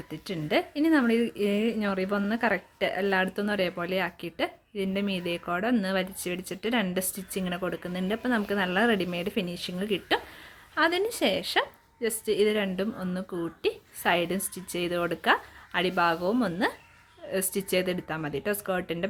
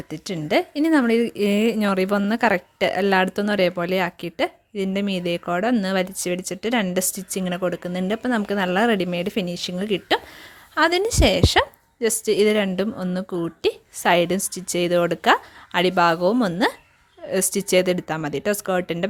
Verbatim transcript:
എടുത്തിട്ടുണ്ട്. ഇനി നമ്മൾ ഈ ഞൊറിവ് ഒന്ന് കറക്റ്റ് എല്ലായിടത്തും ഒരേപോലെ ആക്കിയിട്ട് ഇതിൻ്റെ മീതേക്കോടെ ഒന്ന് വലിച്ച് പിടിച്ചിട്ട് രണ്ട് സ്റ്റിച്ച് ഇങ്ങനെ കൊടുക്കുന്നുണ്ട്. അപ്പോൾ നമുക്ക് നല്ല റെഡിമെയ്ഡ് ഫിനിഷിങ് കിട്ടും. അതിന് ശേഷം ജസ്റ്റ് ഇത് രണ്ടും ഒന്ന് കൂട്ടി സൈഡും സ്റ്റിച്ച് ചെയ്ത് കൊടുക്കുക. അടിഭാഗവും ഒന്ന് സ്റ്റിച്ച് ചെയ്തെടുത്താൽ മതി കേട്ടോ. സ്കേർട്ടിൻ്റെ